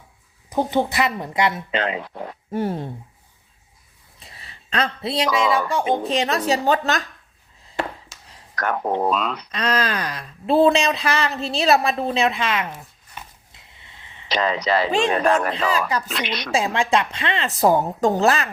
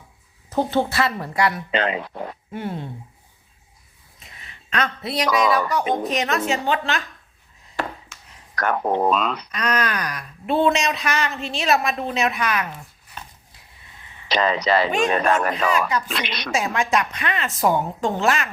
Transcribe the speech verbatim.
ทุกทุกท่านเหมือนกันใช่อืมอ่ะถึงยังไงเราก็โอเคเนาะเซียนมดเนาะครับผมอ่าดูแนวทางทีนี้เรามาดูแนวทางใช่ใช่วิ่งบนห้ากับศูนย์แต่มาจับห้าสองตรงล่าง